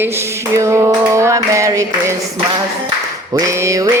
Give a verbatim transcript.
Wish you a Merry Christmas. We wish